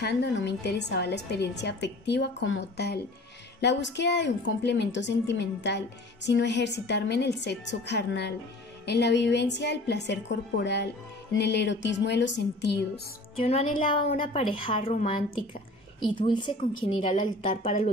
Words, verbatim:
no me interesaba la experiencia afectiva como tal, la búsqueda de un complemento sentimental, sino ejercitarme en el sexo carnal, en la vivencia del placer corporal, en el erotismo de los sentidos. Yo no anhelaba una pareja romántica y dulce con quien ir al altar para los